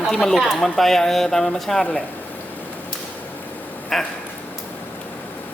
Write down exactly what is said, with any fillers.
ที่มันหลุดของมันไปอ่ะเออตามธรรมชาติแหละอ่ะ